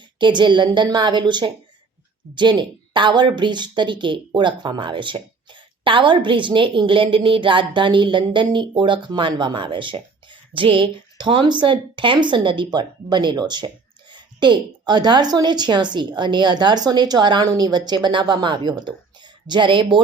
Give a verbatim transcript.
કે જે લંડનમાં આવેલું છે, જેને ટાવર બ્રિજ તરીકે ઓળખવામાં આવે છે. ટાવર બ્રિજને ઇંગ્લેન્ડની રાજધાની લંડનની ઓળખ માનવામાં આવે છે, જે થોમ્સ થેમ્સ નદી પર બનેલો છે. તે અઢારસો ને છ્યાસી અને અઢારસો ને ચોરાણુંની વચ્ચે બનાવવામાં આવ્યો હતો, જ્યારે બોટ